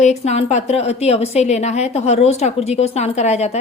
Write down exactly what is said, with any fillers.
एक स्नान पात्र अति अवश्य लेना है। तो हर रोज ठाकुर जी को स्नान कराया जाता है।